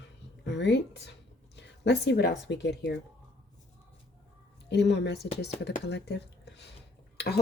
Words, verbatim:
All right. Let's see what else we get here. Any more messages for the collective?